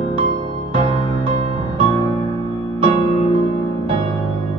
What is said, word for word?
(no speech)